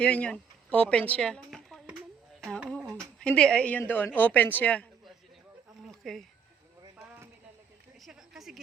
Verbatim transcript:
Yun yun. Open siya. Ah, oo. Hindi, ay yun doon. Open siya. Okay.